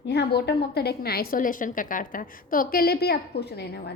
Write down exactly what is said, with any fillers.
यहाँ bottom of the deck में isolation का कार्ड था, तो अकेले भी आप खुश रहने वाले।